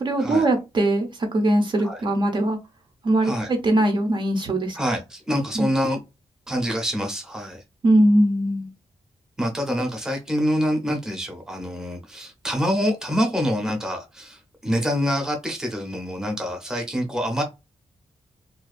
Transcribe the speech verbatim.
それをどはい。うやって削減するはい。かまでは、あまりはい。書いてないような印象です。はい。なんかうん。そんな感じがします。はい。うんうんうん。ま、ただなんか最近のなんなんて言うんでしょう、あの、卵卵のなんか値段が上がってきてるのもなんか最近こうあま